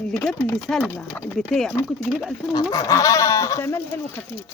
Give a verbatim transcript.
اللي جاب لي سلمى البتاع ممكن تجيبيه ب ألفين ونص، استعمال حلو خفيف.